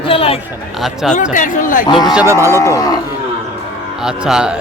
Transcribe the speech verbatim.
আচ্ছা আচ্ছা লোক হিসাবে ভালো তো। আচ্ছা